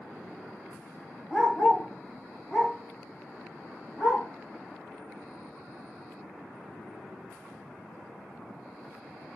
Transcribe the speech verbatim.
(no speech)